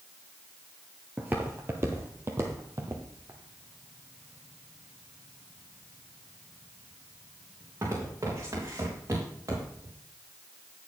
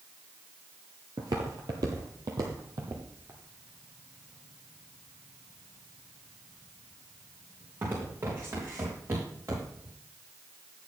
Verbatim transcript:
(no speech)